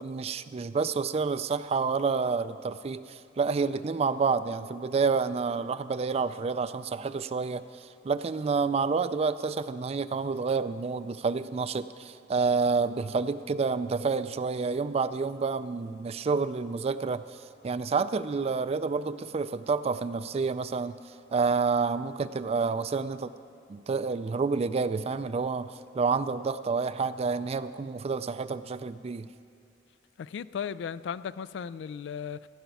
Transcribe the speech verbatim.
مش مش بس وسيلة للصحة ولا للترفيه، لا هي الاتنين مع بعض. يعني في البداية بقى أنا الواحد بدأ يلعب في الرياضة عشان صحته شوية، لكن آه، مع الوقت بقى اكتشف إن هي كمان بتغير المود، بتخليك نشط، آه بتخليك كده متفائل شوية يوم بعد يوم بقى من الشغل للمذاكرة. يعني ساعات الرياضة برضو بتفرق في الطاقة في النفسية مثلا. آه ممكن تبقى وسيلة إن أنت ت- الهروب الإيجابي، فاهم؟ اللي هو لو عندك ضغط أو أي حاجة، إن هي بتكون مفيدة لصحتك بشكل كبير. اكيد. طيب يعني انت عندك مثلا